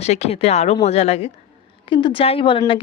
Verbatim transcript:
সে খেতে আরও মজা লাগে। কিন্তু যাই বলেন না